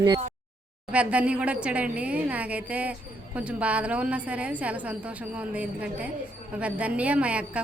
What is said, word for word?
పెద్దన్ని కూడా వచ్చాడండి. నాకైతే కొంచెం బాధలో ఉన్నా సరే చాలా సంతోషంగా ఉంది. ఎందుకంటే మా పెద్దన్నయ్య మా అక్క